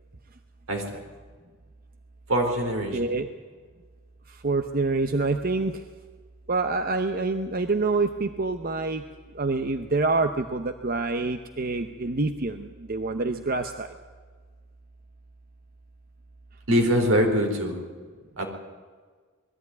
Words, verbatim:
Ahí está. Fourth generation. Uh, fourth generation. I think. Well, I, I I don't know if people like. I mean, if there are people that like a, a Leafeon, the one that is grass type. Leafeon is very good too. I